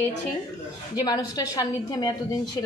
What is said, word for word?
পেয়েছি যে মানুষটার সান্নিধ্যে আমি এতদিন ছিলাম।